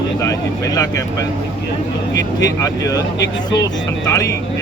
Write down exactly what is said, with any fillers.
ਦਾ ਇਹ ਪਹਿਲਾ ਕੈਂਪ ਹੈ। ਇੱਥੇ ਅੱਜ ਇੱਕ ਸੌ ਸੰਤਾਲੀ